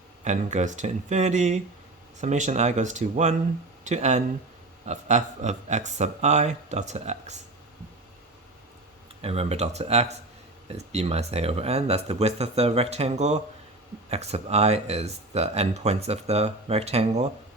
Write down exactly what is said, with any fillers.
n goes to infinity, summation I goes to one to n of f of x sub I delta x. And remember delta x is b minus a over n, that's the width of the rectangle. X sub I is the endpoints of the rectangle.